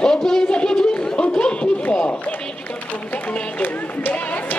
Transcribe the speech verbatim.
On peut les applaudir encore plus fort.